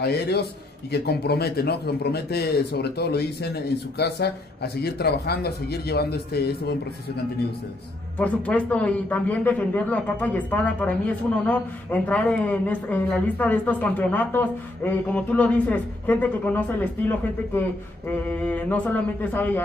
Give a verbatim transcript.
aéreos y que compromete, ¿no? Que compromete, sobre todo lo dicen en su casa, a seguir trabajando, a seguir llevando este, este buen proceso que han tenido ustedes. Por supuesto, y también defenderlo a capa y espada. Para mí es un honor entrar en, en la lista de estos campeonatos, eh, como tú lo dices, gente que conoce el estilo, gente que eh, no solamente sabe